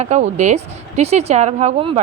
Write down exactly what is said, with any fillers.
का उद्देश्य जिसे चार भागों में